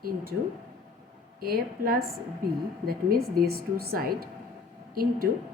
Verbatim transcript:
into a plus b, that means these two sides, into